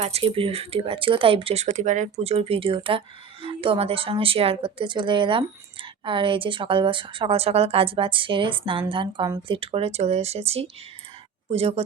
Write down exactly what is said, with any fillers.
আজকে বৃহস্পতিবার ছিল, তাই বৃহস্পতিবারের পুজোর ভিডিওটা তো আমাদের সঙ্গে শেয়ার করতে চলে এলাম। আর এই যে সকাল সকাল সকাল কাজ বাজ সেরে স্নান ধান কমপ্লিট করে চলে এসেছি পুজো করতে।